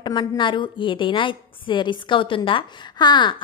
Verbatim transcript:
పెట్టమంటున్నారు, ఏదైనా రిస్క్ అవుతుందా? హా